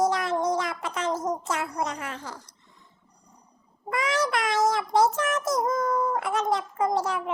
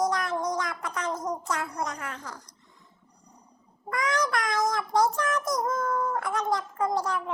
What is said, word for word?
नीला नीला पता नहीं क्या हो रहा है। बाय बाय, अब मैं चाहती हूँ अगर मैं आपको मेरा